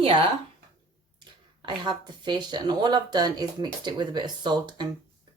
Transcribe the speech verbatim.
Here I have the fish, and all I've done is mixed it with a bit of salt and